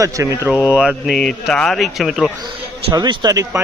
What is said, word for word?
છે મિત્રો, આજની તારીખ છે મિત્રો છવ્વીસ તારીખ